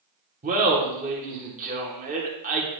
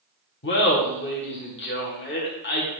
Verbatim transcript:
Well, ladies and gentlemen, I